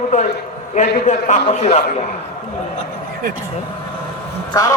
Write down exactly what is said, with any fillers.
এই যুগের তাপসী রাবিয়া।